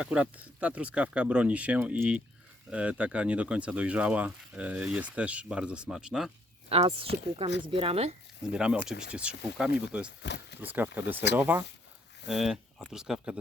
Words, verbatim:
Akurat ta truskawka broni się i e, taka nie do końca dojrzała e, jest też bardzo smaczna. A z szypułkami zbieramy? Zbieramy oczywiście z szypułkami, bo to jest truskawka deserowa, e, a truskawka